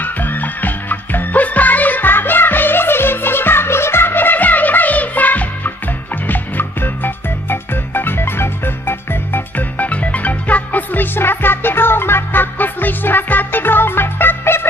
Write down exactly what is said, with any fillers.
Пусть падают капли, а мы веселимся, ни капли, ни капли дождя не боимся. Как услышим раскаты грома, как услышим раскаты грома,